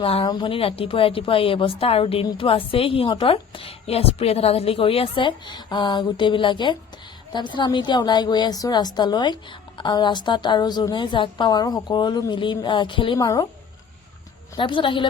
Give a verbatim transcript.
আৰম্ভণি ৰাতিপুৱা ৰাতিপুৱা এই অৱস্থা আৰু দিনটো আছেই সিহঁতৰ এই স্প্ৰে ধাৰাধাৰি কৰি আছে গোটেইবিলাকে। তাৰপিছত আমি এতিয়া ওলাই গৈ আছোঁ ৰাস্তালৈ। ৰাস্তাত আৰু যোনে যাক পাওঁ আৰু সকলো মিলি খেলিম আৰু। তাৰপিছত আহিলে